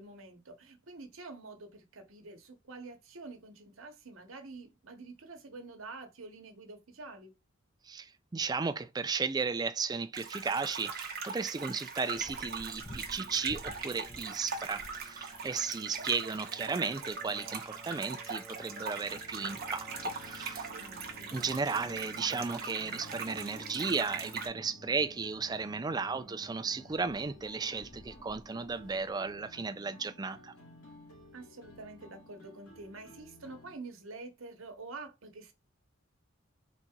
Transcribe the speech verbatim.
momento. Quindi c'è un modo per capire su quali azioni concentrarsi, magari addirittura seguendo dati o linee guida ufficiali? Diciamo che per scegliere le azioni più efficaci potresti consultare i siti di I P C C oppure ISPRA. Essi spiegano chiaramente quali comportamenti potrebbero avere più impatto. In generale, diciamo che risparmiare energia, evitare sprechi e usare meno l'auto sono sicuramente le scelte che contano davvero alla fine della giornata. Assolutamente d'accordo con te, ma esistono poi newsletter o app che